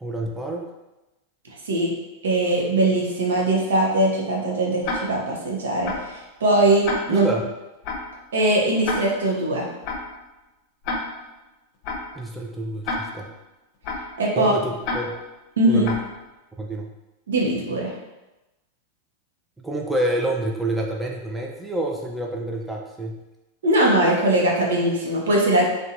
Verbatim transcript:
Orange Park? Sì, è bellissima, di estate c'è tanta gente che ci va a passeggiare. Poi Dov'è? è il distretto due. Distretto due, ci sta. E Poi, poi... tu, eh, scusami, Mhm. continuo. Dimmi pure. Comunque Londra è collegata bene con i mezzi o servirà a prendere il taxi? No, no, è collegata benissimo. Poi se la